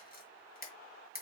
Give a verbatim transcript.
(no speech)